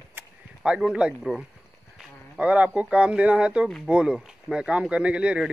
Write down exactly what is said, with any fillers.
I don't like bro. अगर आपको काम देना है तो बोलो, मैं काम करने के लिए रेडी।